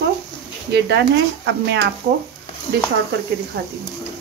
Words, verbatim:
तो ये डन है। अब मैं आपको डिश आउट करके दिखाती हूँ।